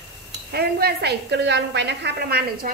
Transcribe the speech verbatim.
ให้เพื่อนๆใส่เกลือลงไปนะคะประมาณหนึ่งช้อน